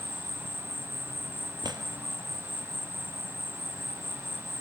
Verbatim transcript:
(no speech)